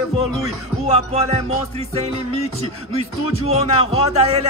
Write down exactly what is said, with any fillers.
evolui. O Apollo é monstro e sem limite. No estúdio ou na roda ele é